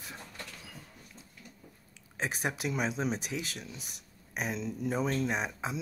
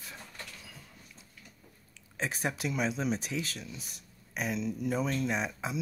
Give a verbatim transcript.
accepting my limitations and knowing that I'm